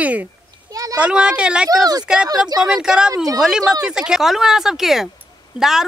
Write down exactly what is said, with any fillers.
कहलू अहाँ के लाइक करो, सब्सक्राइब करो, कमेंट करो, होली मस्ती से कहलू अहाँ सबके दारू